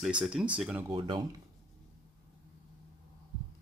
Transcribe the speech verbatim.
Play settings, you're going to go down.